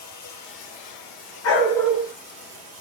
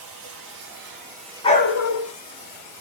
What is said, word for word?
(no speech)